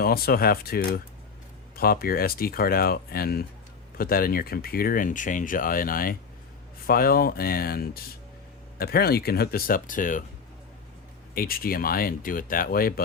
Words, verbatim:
You also have to pop your S D card out and put that in your computer and change the I N I file, and apparently you can hook this up to H D M I and do it that way, but